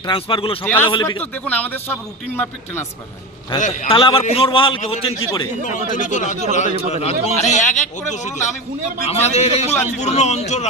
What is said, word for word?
ট্রান্সফারগুলো সকালে হলে তো দেখুন আমাদের সব রুটিন মাফিক ট্রান্সফার হয়, তাহলে আবার পুনর্বহাল হচ্ছেন কি করে? আমাদের সম্পূর্ণ অঞ্চল